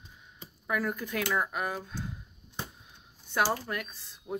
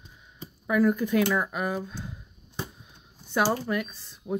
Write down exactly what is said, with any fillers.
brand new container of salad mix, which